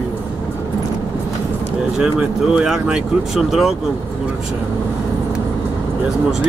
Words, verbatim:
Jedziemy tu jak najkrótszą drogą, kurczę. Jest możliwe.